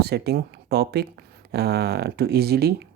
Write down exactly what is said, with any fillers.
setting topic uh, to easily